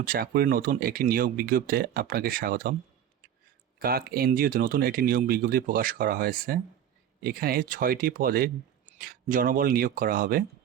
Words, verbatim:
চাকুরির নতুন একটি নিয়োগ বিজ্ঞপ্তিতে আপনাকে স্বাগতম। কাক এনজিওতে নতুন একটি নিয়োগ বিজ্ঞপ্তি প্রকাশ করা হয়েছে। এখানে ছয়টি পদে জনবল নিয়োগ করা হবে।